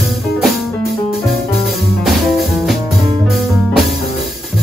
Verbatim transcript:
(no speech)